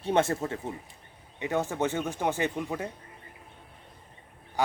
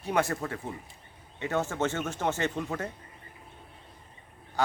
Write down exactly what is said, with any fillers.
কি মাসে ফোটে ফুল? এটা হচ্ছে বৈশাখ জ্যৈষ্ঠ মাসে এই ফুল ফোটে।